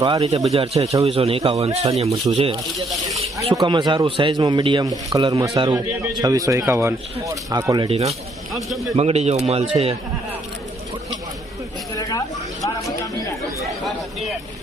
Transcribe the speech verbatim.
આ રીતે બજાર છે છવ્વીસો ને એકાવન સાનિયા મરચું છે સુકામાં સારું, સાઇઝમાં મીડિયમ, કલરમાં સારું, છવ્વીસો એકાવન આ ક્વોલિટીના. બંગડી જેવો માલ છે.